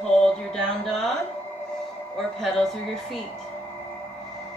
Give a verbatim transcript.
Hold your down dog or pedal through your feet.